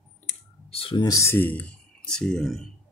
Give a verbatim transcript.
Soro nye C, C yani.